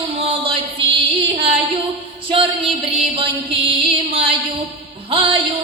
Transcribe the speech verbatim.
Молодці гаю, чорні брівоньки маю, гаю.